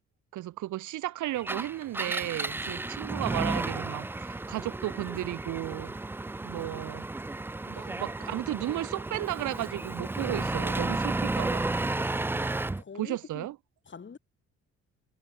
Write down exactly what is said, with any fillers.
그래서 그거 시작하려고 했는데 제 친구가 말하기로 막 가족도 건드리고 뭐 막 아무튼 눈물 쏙 뺀다 그래 가지고 못 보고 있어요. 너무 슬플까 봐. 저는 보셨어요? 봤는